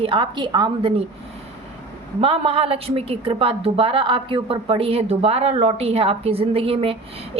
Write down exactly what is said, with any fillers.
कि आपकी आमदनी माँ महालक्ष्मी की कृपा दोबारा आपके ऊपर पड़ी है, दोबारा लौटी है आपकी ज़िंदगी में।